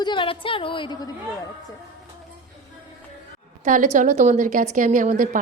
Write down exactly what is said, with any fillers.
খুঁজে বেড়াচ্ছে আর ও এদিক ওদিক ঘুরে বেড়াচ্ছে। তাহলে চলো তোমাদেরকে আজকে আমি আমাদের